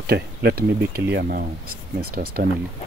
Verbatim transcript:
Okay, let me be clear now, Mister Stanley.